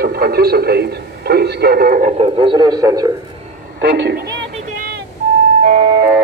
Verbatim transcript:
To participate, please gather at the visitor center. Thank you.